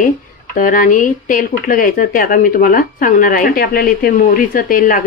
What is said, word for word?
तर आणि तेल कुठलं घ्यायचं ते आता मी तुम्हाला सांगणार आहे. आपल्याला इथे मोहरीचं तेल लागेल.